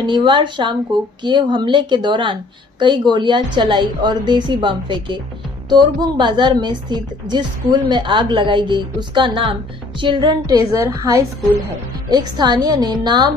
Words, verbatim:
शनिवार शाम को किए हमले के दौरान कई गोलियां चलाई और देसी बम फेंके। तोरबुंग बाजार में स्थित जिस स्कूल में आग लगाई गई उसका नाम चिल्ड्रन ट्रेजर हाई स्कूल है। एक स्थानीय ने नाम